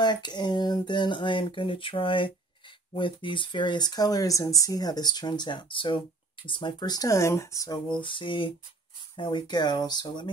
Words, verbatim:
black, and then I am going to try with these various colors and see how this turns out. So it's my first time, so we'll see how we go. So let me